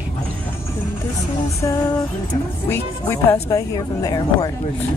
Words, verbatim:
And this is, uh, we, we passed by here from the airport.